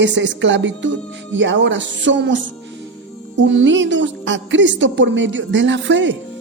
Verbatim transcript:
esa esclavitud y ahora somos unidos a Cristo por medio de la fe.